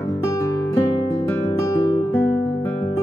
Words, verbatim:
(no speech)